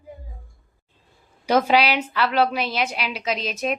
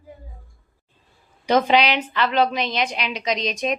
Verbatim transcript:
તો ફ્રેન્ડ્સ, આ વ્લોગને અહીંયા જ એન્ડ કરીએ છીએ.